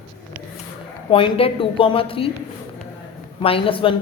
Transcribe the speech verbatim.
point है two comma three minus one